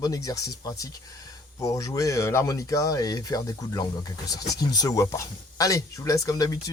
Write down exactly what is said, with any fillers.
bon exercice pratique pour jouer l'harmonica et faire des coups de langue en quelque sorte, ce qui ne se voit pas. Allez, je vous laisse comme d'habitude.